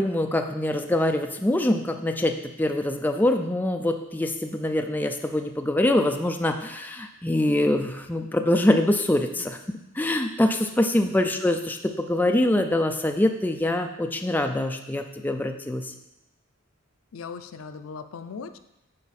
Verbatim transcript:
Думаю, как мне разговаривать с мужем, как начать этот первый разговор. Но вот если бы, наверное, я с тобой не поговорила, возможно, и мы продолжали бы ссориться. Так что спасибо большое за то, что ты поговорила, дала советы. Я очень рада, что я к тебе обратилась. Я очень рада была помочь.